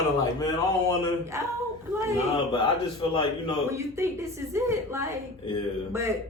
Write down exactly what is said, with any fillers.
like, man, I don't want to. I don't like. Nah, but I just feel like, you know. When you think this is it, like. Yeah. But